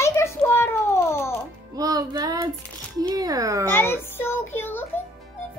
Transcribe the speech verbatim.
Tiger swaddle. Well, that's cute. That is so cute. Look at